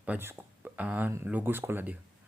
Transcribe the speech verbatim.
baju uh, logo sekolah dia.